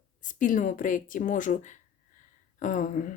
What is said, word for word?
спільному проєкті можу